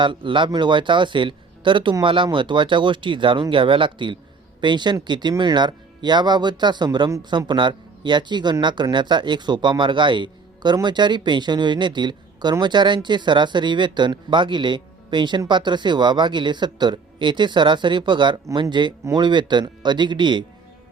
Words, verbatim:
लाभ मिळवायचा असेल तर तुम्हाला महत्त्वाच्या गोष्टी जाणून घ्याव्या लागतील. पेन्शन किती मिळणार याबाबतचा संभ्रम संपणार याची गणना करण्याचा एक सोपा मार्ग आहे. कर्मचारी पेन्शन योजनेतील कर्मचाऱ्यांचे सरासरी वेतन भागिले पेन्शन पात्र सेवा भागिले सत्तर. येथे सरासरी पगार म्हणजे मूळ वेतन अधिक डी ए